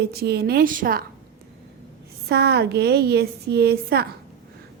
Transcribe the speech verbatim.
H ಎನೆ ಶ. ಸಾಗೆ S A ಸ.